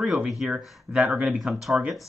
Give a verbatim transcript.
over here that are going to become targets.